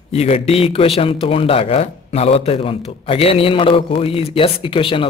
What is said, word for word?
ಈಗ D equation ತೊಗೊಂಡಾಗ ನಲವತ್ತೈದು ಬಂತು. ಅಗೇನ್ ಏನು ಮಾಡಬೇಕು, ಈ ಎಸ್ ಈಕ್ವೇಷನ್